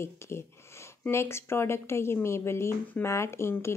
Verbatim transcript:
देखिए next product है ये मेबेलिन मैट इंक की